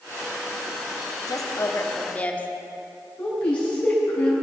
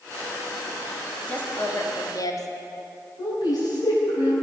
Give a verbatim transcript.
Just for the depth. Don't be sick, Krill.